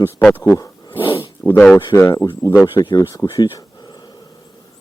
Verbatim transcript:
W spadku udało się, udało się jakiegoś skusić.